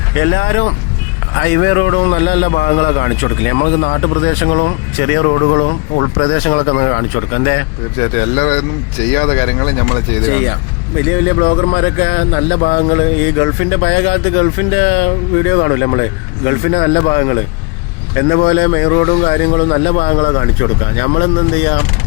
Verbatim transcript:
എല്ലാവരും ഹൈവേ റോഡും നല്ല നല്ല ഭാഗങ്ങളൊക്കെ കാണിച്ചു കൊടുക്കില്ലേ? നമുക്ക് നാട്ടുപ്രദേശങ്ങളും ചെറിയ റോഡുകളും ഉൾപ്രദേശങ്ങളൊക്കെ നമുക്ക് കാണിച്ചു കൊടുക്കാം. എന്തേ? തീർച്ചയായിട്ടും എല്ലാവരും ചെയ്യാത്ത കാര്യങ്ങൾ നമ്മൾ ചെയ്ത് ചെയ്യാം. വലിയ വലിയ ബ്ലോഗർമാരൊക്കെ നല്ല ഭാഗങ്ങൾ, ഈ ഗൾഫിന്റെ പഴയ കാലത്ത് ഗൾഫിന്റെ വീഡിയോ കാണൂല്ലേ നമ്മള്, ഗൾഫിന്റെ നല്ല ഭാഗങ്ങൾ എന്ന പോലെ മെയിൻ റോഡും കാര്യങ്ങളും നല്ല ഭാഗങ്ങളൊക്കെ കാണിച്ചു കൊടുക്കാം. നമ്മളിന്ന് എന്ത് ചെയ്യാം,